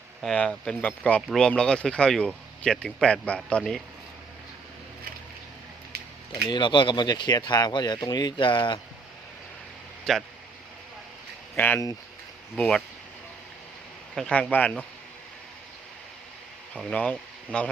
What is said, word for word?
อ่าเป็นแบบกรอบรวมเราก็ซื้อเข้าอยู่เจ็ดถึงแปดบาทตอนนี้ตอนนี้เราก็กำลังจะเคลียร์ทางเพราะเดี๋ยวตรงนี้จะจัดงานบวชข้างๆบ้านเนาะของน้องน้อง